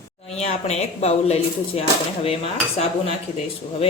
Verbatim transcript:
અહીંયા આપણે એક બાઉલ લઈ લીધું છે. આપણે હવે એમાં સાબુ નાખી દઈશું. હવે